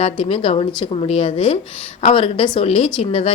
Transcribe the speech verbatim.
எல்லாத்தையுமே கவனிச்சுக்க முடியாது. அவர்கிட்ட சொல்லி சின்னதாக